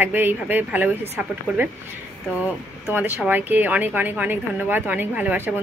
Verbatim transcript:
থাকবে, এইভাবে ভালোবেসে সাপোর্ট করবে। তো তোমাদের সবাইকে অনেক অনেক অনেক ধন্যবাদ, অনেক ভালোবাসা।